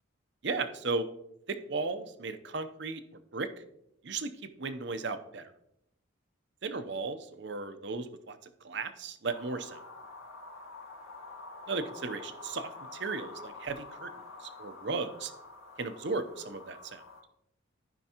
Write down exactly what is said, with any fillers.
Yeah, so thick walls made of concrete or brick usually keep wind noise out better. Thinner walls, or those with lots of glass, let more sound. Another consideration, soft materials like heavy curtains or rugs can absorb some of that sound.